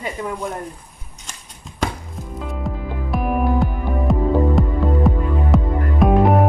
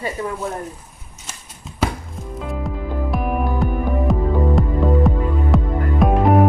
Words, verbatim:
Kita main bola lagi.